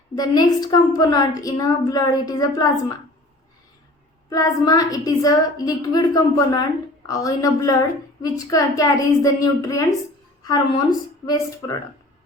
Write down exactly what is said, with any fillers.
The next component in a blood, it is a plasma. Plasma, it is a liquid component in a blood which carries the nutrients, hormones, waste product.